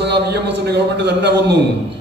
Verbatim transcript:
E M എസിന്റെ government തന്നെ വന്നു.